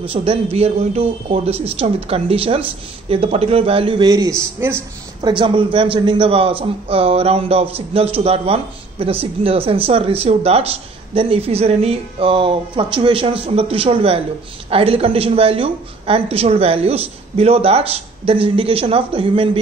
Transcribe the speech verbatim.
So then we are going to code the system with conditions. If the particular value varies, means for example, if I am sending the uh, some uh, round of signals to that one, when the signal sensor received that, then if is there any uh, fluctuations from the threshold value, ideal condition value and threshold values below that, there is indication of the human being